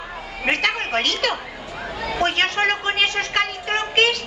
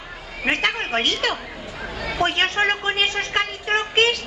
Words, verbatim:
¿No está Gorgorito? Pues yo solo con esos calitroques